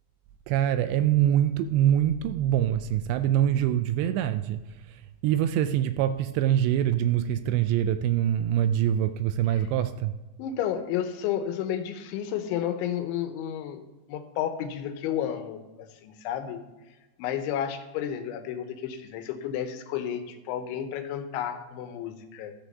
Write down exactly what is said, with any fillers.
Cara, é muito, muito bom, assim, sabe? Não enjoo de verdade. E você, assim, de pop estrangeiro, de música estrangeira, tem um- uma diva que você mais gosta? Então, eu sou, eu sou meio difícil, assim, eu não tenho um, um- uma pop diva que eu amo, assim, sabe? Mas eu acho que, por exemplo, a pergunta que eu te fiz, né? Se eu pudesse escolher, tipo, alguém pra cantar uma música,